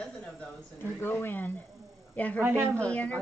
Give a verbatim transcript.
dozen of those and go in. Yeah, her binky and her